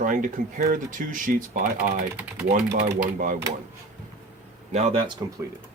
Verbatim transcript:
trying to compare the two sheets by eye, one by one by one. Now that's completed.